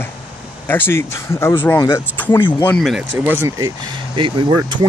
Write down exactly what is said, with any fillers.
Actually, I was wrong. That's twenty-one minutes. It wasn't eight. eight we're at twenty.